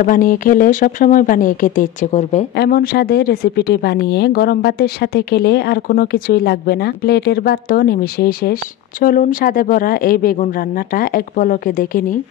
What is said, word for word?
বানিয়ে খেলে সবসময় বানিয়ে খেতে ইচ্ছে করবে। এমন স্বাদের রেসিপিটি বানিয়ে গরম ভাতের সাথে খেলে আর কোনো কিছুই লাগবে না, প্লেটের ভাত তো নিমিশেই শেষ। চলুন স্বাদে ভরা এই বেগুন রান্নাটা এক পলকে দেখে নিই।